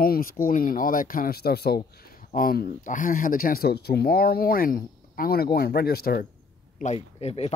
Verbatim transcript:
homeschooling and all that kind of stuff. So um, I haven't had the chance to. Tomorrow morning, I'm gonna go and register. Like if if